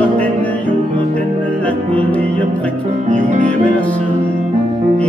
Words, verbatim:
Den jorden, den er latterlige prik i universet.